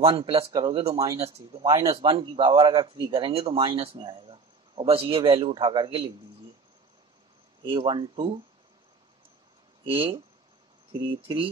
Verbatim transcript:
one plus करोगे तो minus three, तो माइनस वन की पावर अगर थ्री करेंगे तो माइनस में आएगा, और बस ये वैल्यू उठा करके लिख दीजिए ए वन टू ए थ्री थ्री